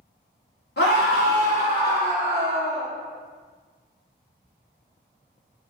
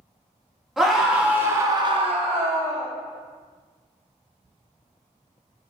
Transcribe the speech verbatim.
(no speech)